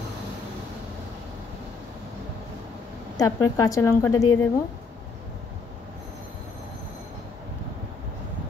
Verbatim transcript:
তারপরে কাঁচা লঙ্কাটা দিয়ে দেব।